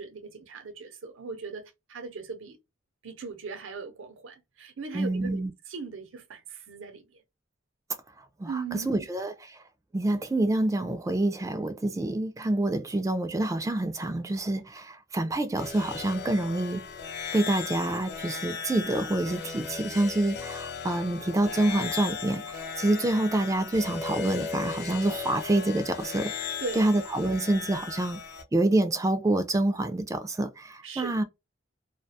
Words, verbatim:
那个警察的角色，然后我觉得他的角色比比主角还要有光环，因为他有一个人嗯。性的一个反思在里面。哇，可是嗯。我觉得，你这样听你这样讲，我回忆起来我自己看过的剧中，我觉得好像很常就是反派角色好像更容易被大家就是记得或者是提起。像是，呃，你提到《甄嬛传》里面，其实最后大家最常讨论的反而好像是华妃这个角色，对对。她的讨论甚至好像有一点超过甄嬛的角色。是。那